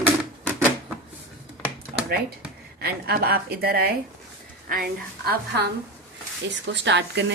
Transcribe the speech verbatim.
alright, and अब आप इधर आए एंड अब हम इसको स्टार्ट करने